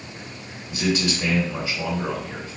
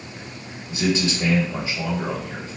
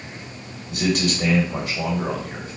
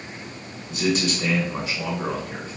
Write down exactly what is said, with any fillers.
Zits his stand much longer on the earth.